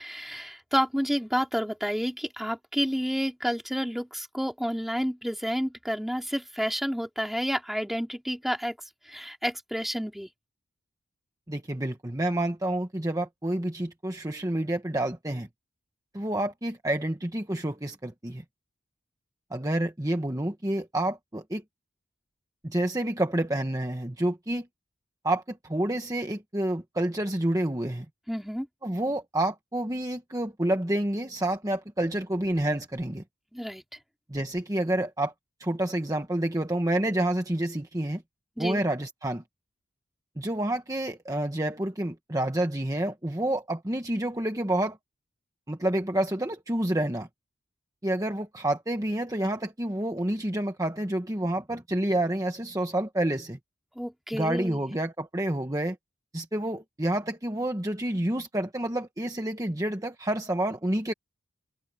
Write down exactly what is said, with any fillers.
तो आप मुझे एक बात और बताइए कि आपके लिए कल्चरल लुक्स को ऑनलाइन प्रेज़ेंट करना सिर्फ़ फ़ैशन होता है या आइडेंटिटी का एक्स एक्सप्रेशन भी? देखिए, बिल्कुल, मैं मानता हूँ कि जब आप कोई भी चीज़ को सोशल मीडिया पे डालते हैं, तो वो आपकी एक आइडेंटिटी को शोकेस करती है। अगर ये बोलूँ कि आप एक जैसे भी कपड़े पहन रहे हैं, जो कि आपके थोड़े-से एक कल्चर से जुड़े हुए हैं, हुँ, हुँ। तो वो आपको भी एक पुल अप देंगे, साथ में आपके कल्चर को भी एनहांस करेंगे। राइट। जैसे कि अगर आप छोटा-सा एग्ज़ाम्पल देके बताऊँ, मैंने जहाँ से चीज़ें सीखी हैं, वो है जी। राजस्थान। जो वहाँ के अ, जयपुर के राजा जी हैं, वो अपनी चीज़ों को लेके बहुत मतलब एक प्रकार से होता है ना चूज़ रहना, कि अगर वो खाते भी हैं तो यहाँ तक कि वो उन्हीं चीज़ों में खाते हैं जो कि वहाँ पर चली आ रही हैं ऐसे सौ साल पहले से। ओके। गाड़ी हो गया, कपड़े हो गए, जिसपे वो यहाँ तक कि वो जो चीज़ यूज़ करते हैं मतलब ए से लेके जेड तक हर सामान उन्हीं के